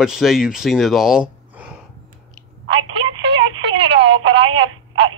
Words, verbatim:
Let's say you've seen it all. I can't say I've seen it all, but I have, uh,